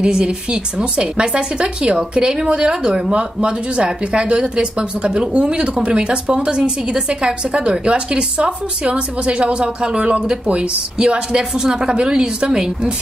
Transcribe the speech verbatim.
ele fixa, não sei. Mas tá escrito aqui, ó, creme modelador, modo de usar, aplicar dois a três pumps no cabelo úmido do comprimento às pontas e em seguida secar com secador. Eu acho que ele só funciona se você já usar o calor logo depois. E eu acho que deve funcionar pra cabelo liso também. Enfim.